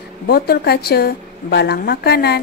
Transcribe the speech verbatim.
botol kaca, balang makanan